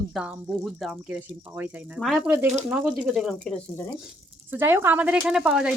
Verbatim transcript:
দাম, বহুত দাম, কেরোসিন পাওয়াই যায় না। মায়াপুরে দেখলাম, নগরদ্বীপে দেখলাম কেরোসিন জানেন। তো যাই হোক আমাদের এখানে পাওয়া যায়